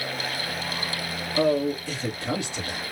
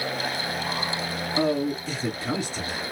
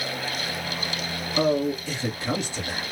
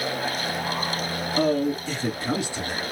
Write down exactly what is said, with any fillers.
Oh, if it comes to that.